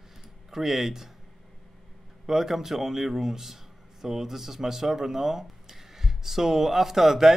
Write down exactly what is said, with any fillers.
Create. Welcome to Only Rooms. So this is my server now. So after that